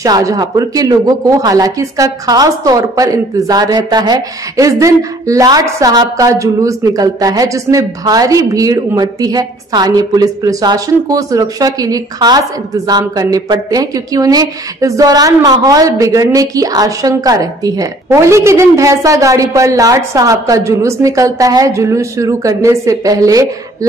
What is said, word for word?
शाहजहांपुर के लोगों को हालांकि इसका खास तौर पर इंतजार रहता है। इस दिन लाट साहब का जुलूस निकलता है जिसमें भारी भीड़ उमड़ती है। स्थानीय पुलिस प्रशासन को सुरक्षा के लिए खास इंतजाम करने पड़ते हैं क्योंकि उन्हें इस दौरान माहौल बिगड़ने की आशंका रहती है। होली के दिन भैंसा गाड़ी पर लाट साहब का जुलूस निकलता है। जुलूस शुरू करने से पहले